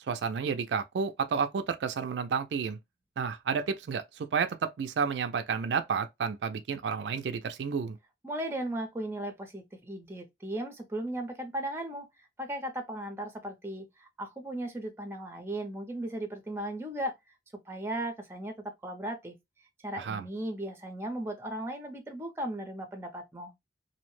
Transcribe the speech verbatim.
suasana jadi kaku atau aku terkesan menentang tim. Nah, ada tips nggak supaya tetap bisa menyampaikan pendapat tanpa bikin orang lain jadi tersinggung? Mulai dengan mengakui nilai positif ide tim sebelum menyampaikan pandanganmu. Pakai kata pengantar seperti, aku punya sudut pandang lain, mungkin bisa dipertimbangkan juga, supaya kesannya tetap kolaboratif. Cara Paham? ini biasanya membuat orang lain lebih terbuka menerima pendapatmu.